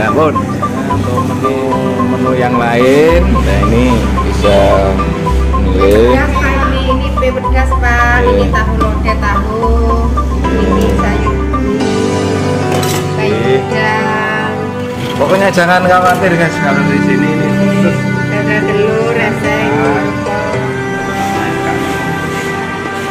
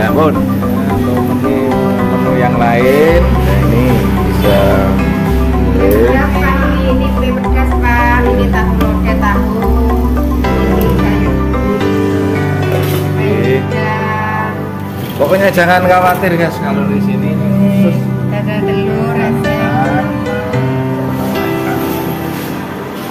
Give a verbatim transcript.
Ya, Bun. Nah, untuk menu-menu yang lain, nah ini bisa milih. Ini kue pedas, Pak. Oke. Ini tahu loke tahu. Ini sayur bayam. Pokoknya jangan khawatir guys kalau di sini ini khusus. Ada telur, rasa.